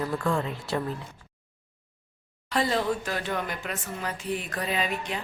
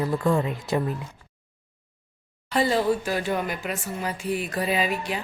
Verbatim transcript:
અમે ઘરે જમીને. હલો, તો જો અમે પ્રસંગમાંથી ઘરે આવી ગયા